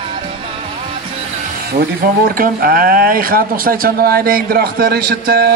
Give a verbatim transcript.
Wordt hij van Woerkum? Hij gaat nog steeds aan de leiding. Daarachter is het... Uh...